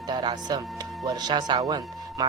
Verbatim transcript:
Gita rasam, Varsha Sawant,